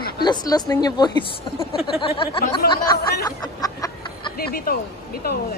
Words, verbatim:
Los-los ninyo boys. Baby to. Bito.